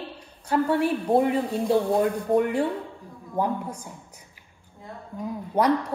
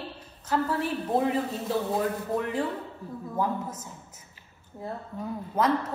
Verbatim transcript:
company volume in the world volume mm-hmm. one percent. Yeah. Mm. one